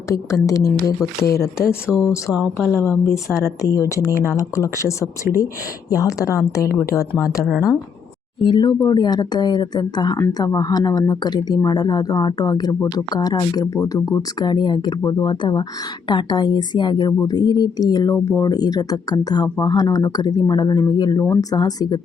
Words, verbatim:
Topic ಬಂದು ನಿಮಗೆ ಗೊತ್ತೇ ಇರುತ್ತೆ. ಸೊ ಸ್ವಾವಲಂಬಿ ಸಾರಥಿ ಯೋಜನೆ ನಾಲ್ಕು ಲಕ್ಷ ಸಬ್ಸಿಡಿ ಯಾವ ಥರ ಅಂತ ಹೇಳ್ಬಿಟ್ಟು ಇವತ್ತು ಮಾತಾಡೋಣ. ಎಲ್ಲೋ ಬೋರ್ಡ್ ಯಾರ ಹತ್ರ ಇರುತ್ತೆ ಅಂತ ಅಂಥ ವಾಹನವನ್ನು ಖರೀದಿ ಮಾಡಲು, ಅದು ಆಟೋ ಆಗಿರ್ಬೋದು, ಕಾರ್ ಆಗಿರ್ಬೋದು, ಗೂಡ್ಸ್ ಗಾಡಿ ಆಗಿರ್ಬೋದು, ಅಥವಾ ಟಾಟಾ ಎ ಸಿ ಆಗಿರ್ಬೋದು, ಈ ರೀತಿ ಎಲ್ಲೋ ಬೋರ್ಡ್ ಇರತಕ್ಕಂತಹ ವಾಹನವನ್ನು ಖರೀದಿ ಮಾಡಲು ನಿಮಗೆ ಲೋನ್ ಸಹ ಸಿಗುತ್ತೆ.